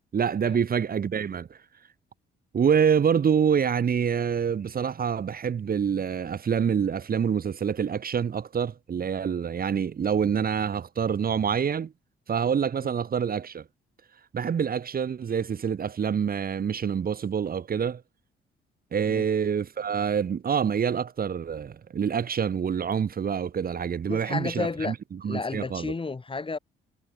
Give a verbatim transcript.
لا ده بيفاجئك دايما. وبرضو يعني آه، بصراحة بحب الأفلام الأفلام والمسلسلات الأكشن أكتر، اللي هي ال- يعني لو إن أنا هختار نوع معين فهقول لك مثلا أختار الأكشن. بحب الأكشن زي سلسلة أفلام ميشن امبوسيبل أو كده. إيه فا اه ميال أكتر آه، للأكشن والعنف بقى وكده، الحاجات دي ما شفت حاجة بحبش طيب؟ الأفلام لا لا، الرومانسية خالص. الباتشينو حاجة.